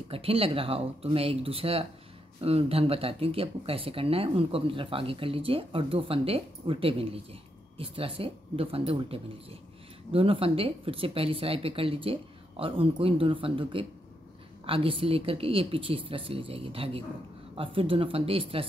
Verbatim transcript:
कठिन लग रहा हो तो मैं एक दूसरा ढंग बताती हूँ कि आपको कैसे करना है। उनको अपनी तरफ आगे कर लीजिए और दो फंदे उल्टे बिन लीजिए। इस तरह से दो फंदे उल्टे बिन लीजिए। दोनों फंदे फिर से पहली सिलाई पे कर लीजिए और उनको इन दोनों फंदों के आगे से लेकर के ये पीछे इस तरह से ले जाइए धागे को, और फिर दोनों फंदे इस तरह